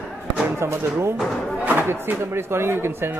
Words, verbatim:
We're in some other room. You can see somebody's calling you, you can send